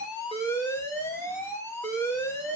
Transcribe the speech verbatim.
(no speech)